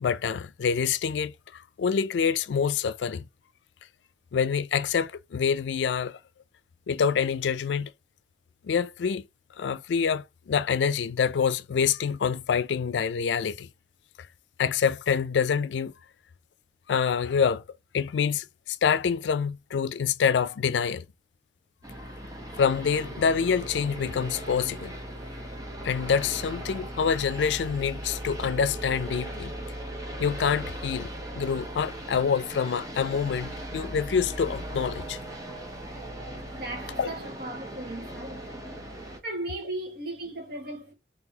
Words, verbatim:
but uh, resisting it only creates more suffering. When we accept where we are without any judgment, we are free, uh, free up the energy that was wasting on fighting the reality. Acceptance doesn't give, uh, give up. It means starting from truth instead of denial. From there, the real change becomes possible. And that's something our generation needs to understand deeply. You can't heal, grow, or evolve from a, a moment you refuse to acknowledge. That's such a powerful insight. And maybe living the present